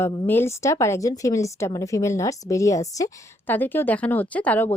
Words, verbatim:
Mail staff আর একজন female staff মানে female nurse বেরিয়ে আসছে, তাদেরকেও দেখানো হচ্ছে। তারাও